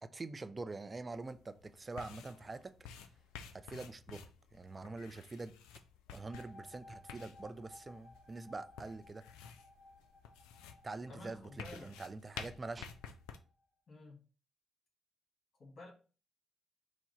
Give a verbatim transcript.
هتفيد مش هتضر. يعني اي معلومه انت بتكتسبها عامه في حياتك هتفيدك مش هتضرك. يعني المعلومه اللي مش هتفيدك مية بالمية هتفيدك برضو بس بنسبه اقل كده. اتعلمت ازاي تمام. اظبط خد لينكد ان، بالك. اتعلمت حاجات مالهاش. امم خد بالك